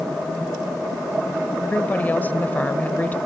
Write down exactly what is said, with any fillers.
Everybody else in the farm had returned.